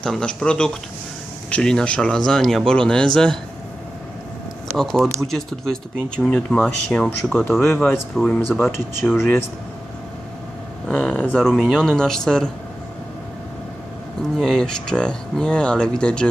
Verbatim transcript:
Tam nasz produkt, czyli nasza lasagna bolognese. Około dwadzieścia do dwudziestu pięciu minut ma się przygotowywać. Spróbujmy zobaczyć, czy już jest e, zarumieniony nasz ser. Nie, jeszcze nie, ale widać, że